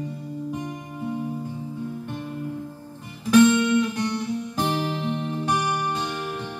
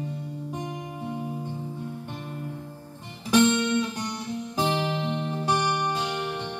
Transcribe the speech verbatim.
(no speech)